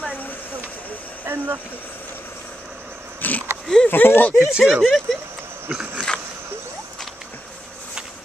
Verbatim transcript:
En nog eens. Oh, look, it's you.